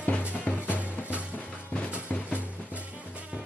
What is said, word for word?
(no speech)